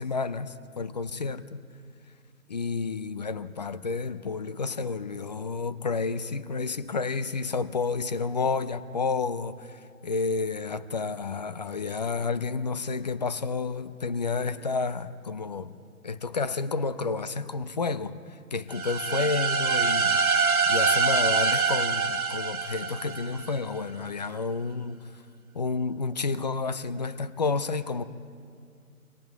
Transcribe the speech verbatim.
semanas fue el concierto. Y bueno, parte del público se volvió crazy, crazy, crazy. Sopo, hicieron olla, pogo. Eh, hasta había alguien, no sé qué pasó, tenía esta, como, estos que hacen como acrobacias con fuego, que escupen fuego y, y hacen malabares con, con objetos que tienen fuego. Bueno, había un, un, un chico haciendo estas cosas y como